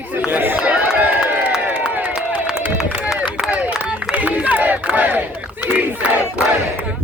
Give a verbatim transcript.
Sí se puede. Sí se puede.